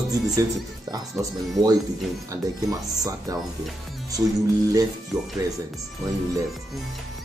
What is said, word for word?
did the same thing. That's not my wore it again, and then came and sat down there. So you left your presence when you left.